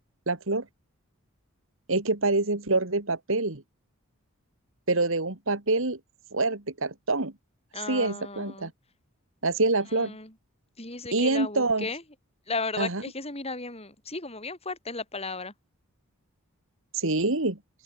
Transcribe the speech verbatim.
la flor. Es que parece flor de papel, pero de un papel fuerte, cartón. Así es esa Ah, planta. Así es la flor. mm, fíjese Y que la entonces, busqué. La verdad ajá, es que se mira bien, sí, como bien fuerte es la palabra. sí.